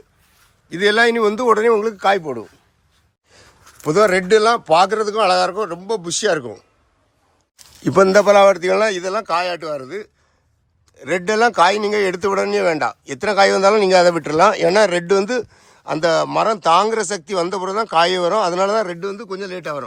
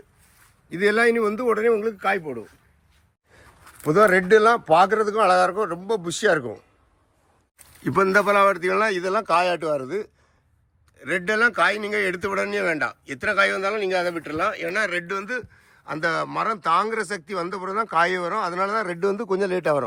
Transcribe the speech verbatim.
இது எல்லாம் இனி வந்து உடனே உங்களுக்கு காய் போடும். பொதுவாக ரெட்டெல்லாம் பார்க்குறதுக்கும் அழகாக இருக்கும், ரொம்ப புஷ்ஷியாக இருக்கும். இப்போ இந்த பழம் எடுத்தீங்கன்னா இதெல்லாம் காயாட்டு வருது. ரெட்டெல்லாம் காய் நீங்கள் எடுத்து விடனே வேண்டாம், எத்தனை காய் வந்தாலும் நீங்கள் அதை விட்டுடலாம். ஏன்னா ரெட்டு வந்து அந்த மரம் தாங்குகிற சக்தி வந்த பிறகு தான் காய் வரும். அதனால தான் ரெட்டு வந்து கொஞ்சம் லேட்டாக வரும்.